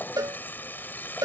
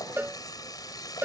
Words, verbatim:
(no speech)